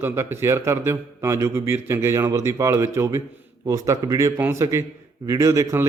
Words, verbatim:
ਦੋਸਤਾਂ ਤੱਕ ਸ਼ੇਅਰ ਕਰ ਦਿਓ ਤਾਂ ਜੋ ਕੋਈ ਵੀਰ ਚੰਗੇ ਜਾਨਵਰ ਦੀ ਭਾਲ ਵਿੱਚ ਹੋਵੇ ਉਸ ਤੱਕ ਵੀਡੀਓ ਪਹੁੰਚ ਸਕੇ। ਵੀਡੀਓ ਦੇਖਣ ਲਈ